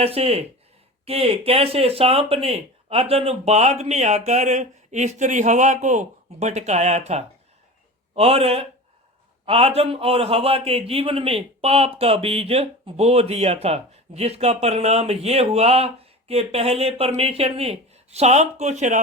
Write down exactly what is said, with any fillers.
ऐसे कि कैसे सांप ने अदन बाग में आकर स्त्री हवा को भटकाया था और आदम और हवा के जीवन में पाप का बीज बो दिया था, जिसका परिणाम ये हुआ कि पहले परमेश्वर ने सांप को शराब